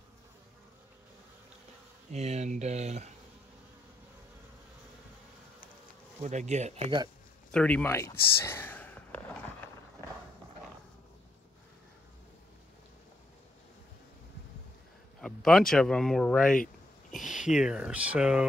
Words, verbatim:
And uh, what'd I get? I got thirty mites. A bunch of them were right here, so